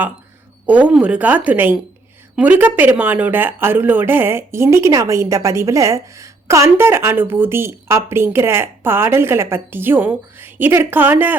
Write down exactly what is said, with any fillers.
ஓம் முருகா துணை. முருகப்பெருமானோட அருளோட இன்னைக்கு நாம இந்த பதிவில் கந்தர் அனுபூதி அப்படிங்கிற பாடல்களை பற்றியும் இதற்கான